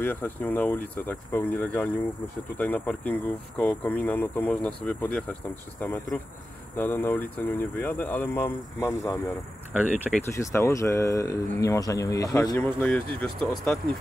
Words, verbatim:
Jechać nią na ulicę tak w pełni legalnie, mówmy się, tutaj na parkingu koło komina, no to można sobie podjechać tam trzysta metrów, no ale na ulicę nią nie wyjadę, ale mam, mam zamiar. Ale czekaj, co się stało, że nie można nią jeździć? Aha, nie można jeździć, wiesz co, ostatni